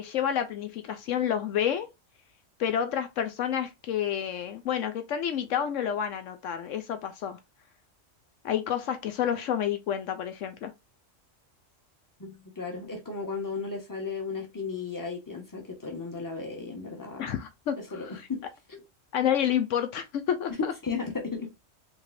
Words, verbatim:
lleva la planificación los ve, pero otras personas que, bueno, que están de invitados no lo van a notar. Eso pasó. Hay cosas que solo yo me di cuenta, por ejemplo. Claro, es como cuando a uno le sale una espinilla y piensa que todo el mundo la ve y en verdad eso lo... A nadie le importa. Sí, a nadie le